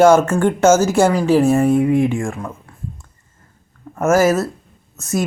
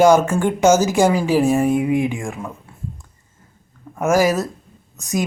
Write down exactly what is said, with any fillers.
ആർക്കും കിട്ടാതിരിക്കാൻ വേണ്ടിയാണ് ഞാൻ ഈ വീഡിയോ ഇടുന്നത്. അതായത് സി